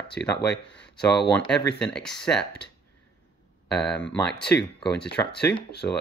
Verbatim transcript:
two that way. So I want everything except um, mic two go into track two. So